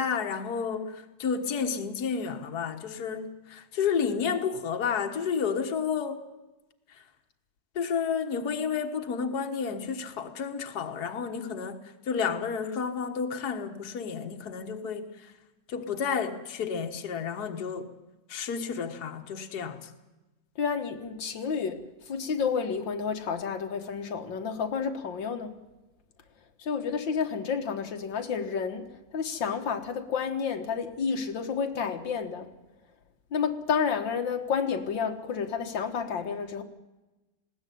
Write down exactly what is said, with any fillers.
大，然后就渐行渐远了吧，就是就是理念不合吧，就是有的时候就是你会因为不同的观点去吵争吵，然后你可能就两个人双方都看着不顺眼，你可能就会就不再去联系了，然后你就失去了他，就是这样子。对啊，你你情侣、夫妻都会离婚，都会吵架，都会分手呢，那何况是朋友呢？所以我觉得是一件很正常的事情，而且人他的想法、他的观念、他的意识都是会改变的。那么当两个人的观点不一样，或者他的想法改变了之后，